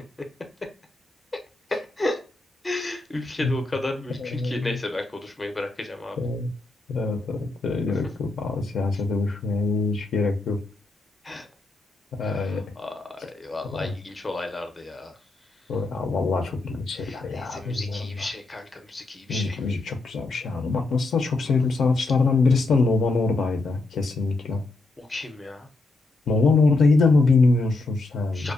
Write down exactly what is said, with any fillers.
Ülkede o kadar mülkün ki. Neyse ben konuşmayı bırakacağım abi. Evet, evet, evet, gerek yok. Abi, siyasete uçmaya hiç gerek yok. Ee, Ay, vallahi ilginç olaylardı ya. ya, vallahi çok ilginç şeyler ya. Neyse müzik iyi bir şey kanka, müzik iyi bir şey. Müzik, müzik çok güzel bir şey abi. Bak mesela çok sevdiğim sanatçılardan birisi de Nova Norda'ydı kesinlikle. O kim ya? Nova Norda'yı da mı bilmiyorsun sen? Ya